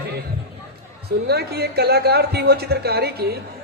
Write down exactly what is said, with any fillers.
सुनना कि एक कलाकार थी, वो चित्रकारी की